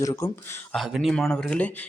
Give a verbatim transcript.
இருக்கும். அகண்ணியமானவர்களே,